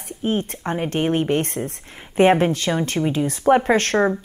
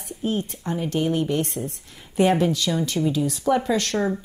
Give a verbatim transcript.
eat on a daily basis. They have been shown to reduce blood pressure,